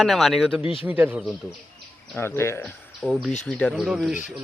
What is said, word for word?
মানে তো বিশ মিটার পর্যন্ত ও বিশ মিটার